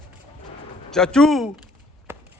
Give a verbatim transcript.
ਚਾਚੂ